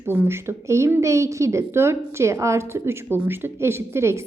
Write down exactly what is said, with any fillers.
bulmuştuk. Eğim D iki'yi de dört C artı üç bulmuştuk. Eşittir eksi